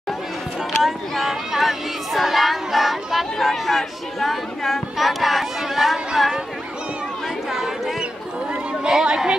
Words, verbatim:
Selangga, kami selangga, kakak selangga, kakak selangga, menjadiku. Oh, I can't.